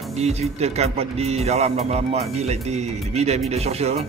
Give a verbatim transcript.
diceritakan di dalam lama-lama di like di video-video sosial